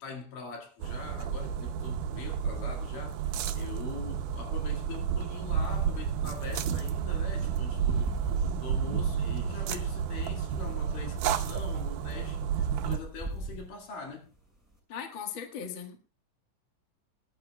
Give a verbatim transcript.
tá indo pra lá, tipo, já, agora eu tô meio atrasado já, eu aproveito e dou um pulinho lá, aproveito que tá aberto ainda, né, tipo, tipo, do almoço e já vejo se tem, se tiver uma pré-estação, um teste, talvez até eu consiga passar, né? Ai, com certeza.